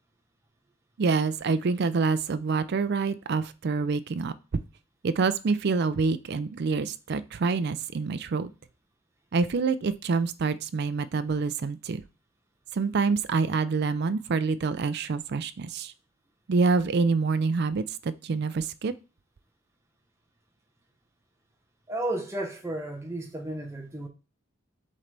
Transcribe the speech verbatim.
Yes, I drink a glass of water right after waking up. It helps me feel awake and clears the dryness in my throat. I feel like it jumpstarts my metabolism too. Sometimes I add lemon for a little extra freshness. Do you have any morning habits that you never skip? I always stretch for at least a minute or two.